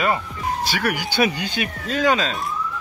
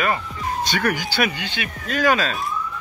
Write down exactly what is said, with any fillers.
지금 이천이십일 년에